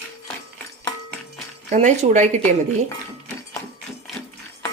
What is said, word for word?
നന്നായി ചൂടായി കിട്ടിയാൽ മതി.